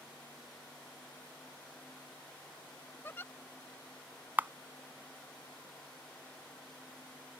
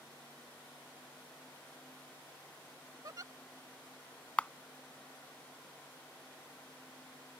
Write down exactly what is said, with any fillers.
(no speech)